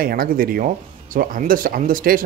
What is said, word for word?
எனக்கு தெரியும். ஸோ அந்த அந்த ஸ்டேஷன்